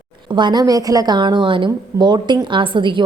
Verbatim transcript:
വനമേഖല കാണുവാനും ബോട്ടിംഗ് ആസ്വദിക്കുവാനും